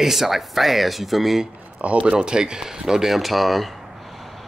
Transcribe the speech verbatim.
ASAP, like fast, you feel me? I hope it don't take no damn time.